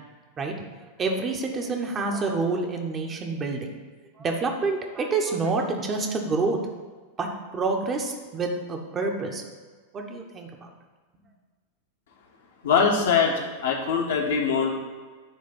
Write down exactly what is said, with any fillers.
right? Every citizen has a role in nation building. Development, it is not just a growth, but progress with a purpose. What do you think about it? Well said, I couldn't agree more.